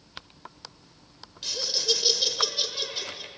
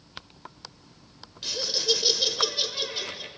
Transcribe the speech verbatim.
(no speech)